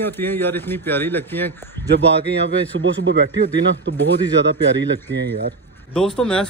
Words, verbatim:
होती हैं यार, इतनी प्यारी लगती हैं। जब आके यहाँ पे सुबह सुबह बैठी होती है ना तो बहुत ही ज़्यादा प्यारी लगती हैं यार। दोस्तों मैं